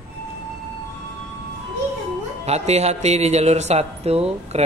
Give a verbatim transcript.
Hati-hati di jalur satu.